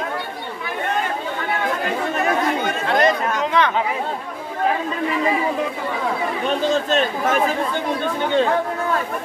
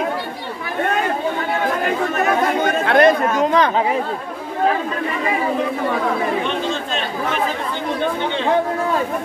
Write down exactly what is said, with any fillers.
আরে সুমা আরে বন্ধ করছে